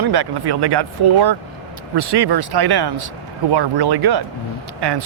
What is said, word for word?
Coming back in the field, they got four receivers, tight ends, who are really good. Mm-hmm. And